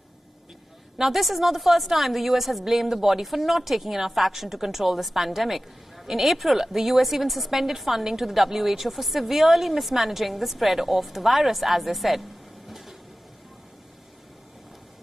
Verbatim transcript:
Now, this is not the first time the U S has blamed the body for not taking enough action to control this pandemic. In April, the U S even suspended funding to the W H O for severely mismanaging the spread of the virus, as they said.